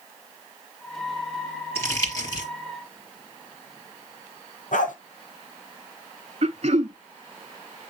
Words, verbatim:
(no speech)